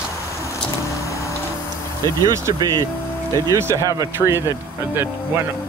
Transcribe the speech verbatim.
It used to be, it used to have a tree that, that went